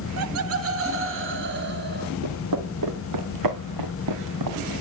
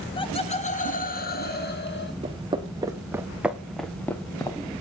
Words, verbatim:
(no speech)